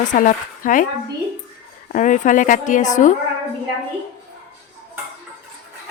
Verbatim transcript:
সালাদ খাই আৰু ইফালে কাটি আছো